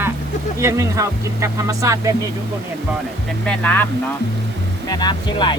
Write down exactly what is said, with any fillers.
อย่างหนึ่งเขากินกับธรรมชาติแบบนี้ทุกคนเห็นบ่เนี่ยเป็นแม่น้ำเนาะแม่น้ำเชียงราย